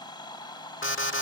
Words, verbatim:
(no speech)